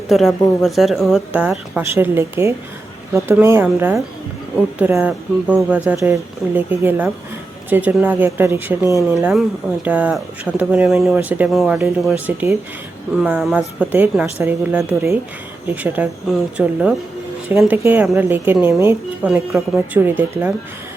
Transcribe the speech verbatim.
উত্তরা বউবাজার ও তার পাশের লেকে। প্রথমেই আমরা উত্তরা বউবাজারের লেকে গেলাম, যে জন্য আগে একটা রিক্সা নিয়ে নিলাম। ওইটা শান্তপূর্ণিমা ইউনিভার্সিটি এবং ওয়ার্ল্ড ইউনিভার্সিটির মাঝপথে নার্সারিগুলো ধরেই রিক্সাটা চললো। সেখান থেকে আমরা লেকে নেমে অনেক রকমের চুড়ি দেখলাম।